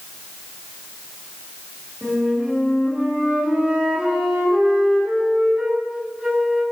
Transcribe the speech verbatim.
(no speech)